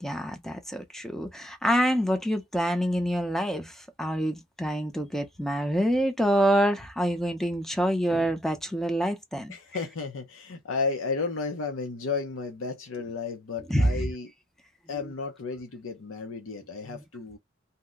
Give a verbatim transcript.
Yeah, that's so true. And what are you planning in your life? Are you trying to get married or are you going to enjoy your bachelor life then? I I don't know if I'm enjoying my bachelor life, but I am not ready to get married yet. I have to.